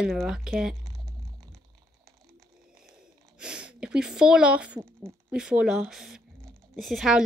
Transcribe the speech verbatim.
in the rocket. If we fall off, we fall off. This is how